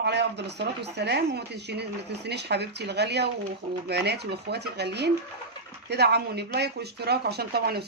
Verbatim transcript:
عليه افضل الصلاه والسلام. وما تنسونيش حبيبتي الغاليه وبناتي واخواتي الغاليين تدعموني بلايك واشتراك عشان طبعا